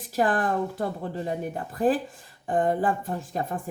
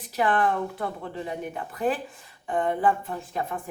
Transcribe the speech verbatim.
jusqu'à octobre de l'année d'après, euh, jusqu'à fin septembre.